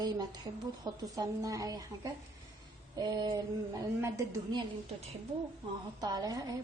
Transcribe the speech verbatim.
زي ما تحبوا تحطوا سمنه اي حاجه، الماده الدهنيه اللي انتوا تحبوا هحط عليها